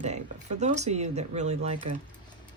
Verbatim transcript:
day. But for those of you that really like a